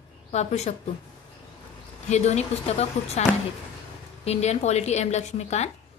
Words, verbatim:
वापरू शकतो. हे दोन्ही पुस्तकं खूप छान आहेत. Indian polity M Laxmikant